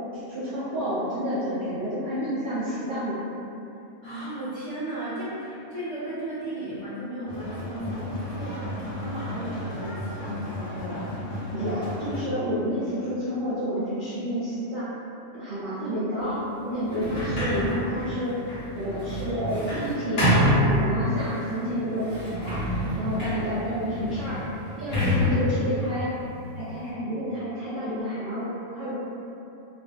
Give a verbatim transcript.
出车祸，我真的就给人的这块印象起降了。哦，天呐，这这个跟这个地理环境没有关系吗？所以是自然的吗？还有什么关系啊？有，就是我那次出车祸就完全是因为西藏海拔特别高，有点多地势力，但是我是天平与拉萨先进入了平缓，然后大家倒倒没什么事儿。第二天就直接开开开开，一路开开到一个海拔五块